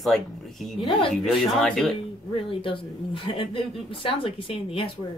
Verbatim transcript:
It's like he, you know, he really doesn't want to do it. Really doesn't. It sounds like he's saying the S word.